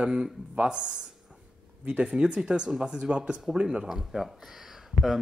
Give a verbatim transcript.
Ähm, was, wie definiert sich das und was ist überhaupt das Problem daran? Ja. Ähm